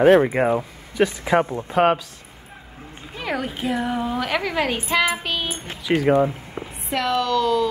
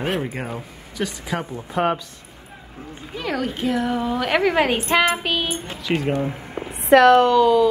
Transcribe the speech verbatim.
There we go. Just a couple of pups. There we go. Everybody's happy. She's gone. So